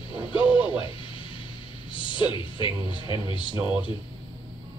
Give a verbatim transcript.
Go away. Silly things, Henry snorted.